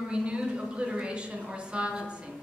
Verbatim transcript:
renewed obliteration or silencing.